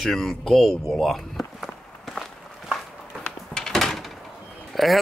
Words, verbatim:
Jim Kouvola. Eihän